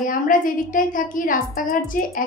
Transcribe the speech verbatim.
আমরা যে দিকটায় থাকি রাস্তাঘাট যে